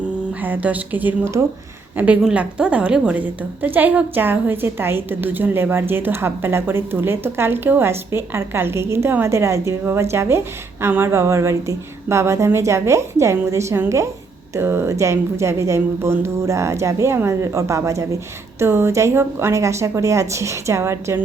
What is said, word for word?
হ্যাঁ দশ কেজির মতো বেগুন লাগতো, তাহলে ভরে যেত। তো যাই হোক, যা হয়েছে তাই। তো দুজন লেবার যেহেতু হাফবেলা করে তুলে, তো কালকেও আসবে। আর কালকে কিন্তু আমাদের রাজদীপের বাবা যাবে আমার বাবার বাড়িতে, বাবাধামে যাবে জাইমুদের সঙ্গে। তো জাইম্বু যাবে, জাইম্বুর বন্ধুরা যাবে, আমার ওর বাবা যাবে। তো যাই হোক, অনেক আশা করে আছে যাওয়ার জন্য।